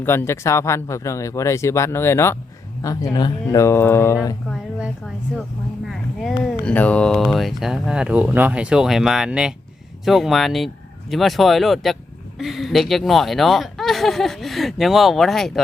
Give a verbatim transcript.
ก่อนจักสาวพันเพื่อนพี่น้องเอ้ยพอได้ซื้อบัตรเนาะเอ้ยเนาะเอ้าเนาะโดยคอยรวยคอยโชคคอยหมานเด้อโดยสาธุเนาะให้โชคให้หมานเนี่ยโชคมานี่จะมาช่วยโลดจักเด็กจักหน่อยเนาะยังว่าบ่ได้